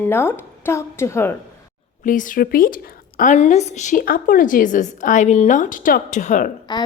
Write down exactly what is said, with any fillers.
not talk to her. Please repeat. Unless she apologizes, I will not talk to her. I